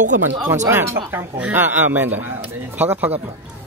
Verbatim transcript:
กับมันความสะอาดอ่าอ่าแมนเด้อพักกับพักกับ